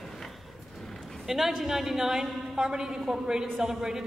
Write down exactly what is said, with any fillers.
In nineteen ninety-nine, Harmony Incorporated celebrated